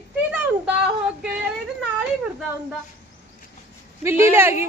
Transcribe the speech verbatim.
ਕਿੱਥੇ ਦਾ ਹੁੰਦਾ ਉਹ ਅੱਗੇ ਯਾਰ ਇਹਦੇ ਨਾਲ ਹੀ ਫਿਰਦਾ ਹੁੰਦਾ। ਬਿੱਲੀ ਲੈ ਗਈ।